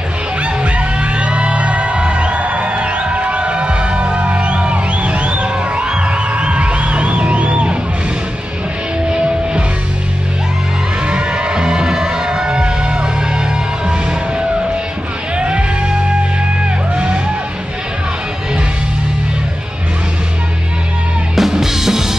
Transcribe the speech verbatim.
(no speech)